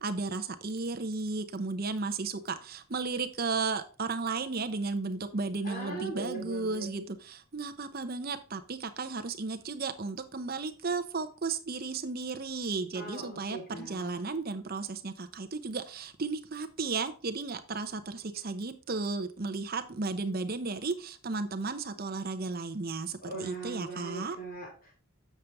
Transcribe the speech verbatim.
ada rasa iri, kemudian masih suka melirik ke orang lain ya dengan bentuk badan yang lebih bagus gitu. Nggak apa-apa banget, tapi kakak harus ingat juga untuk kembali ke fokus diri sendiri. Jadi oh, supaya okay, perjalanan dan prosesnya kakak itu juga dinikmati ya. Jadi nggak terasa tersiksa gitu melihat badan-badan dari teman-teman satu olahraga lainnya. Seperti nah, itu ya kak.